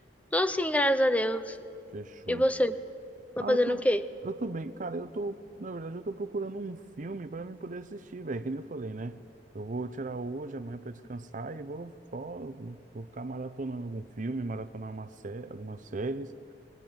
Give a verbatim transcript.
Tô sim, graças a Deus. E Fechou. você? Tá Ah, eu fazendo o tô, quê? eu tô bem, cara. Eu tô, na verdade, eu tô procurando um filme pra mim poder assistir, velho. Que nem eu falei, né? Eu vou tirar hoje, amanhã pra descansar e vou só, vou ficar maratonando algum filme, maratonar uma sé algumas séries.